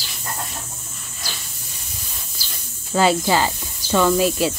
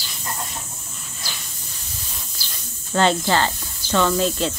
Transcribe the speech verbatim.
like that. So make it